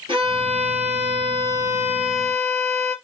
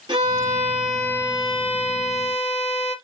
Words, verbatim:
(no speech)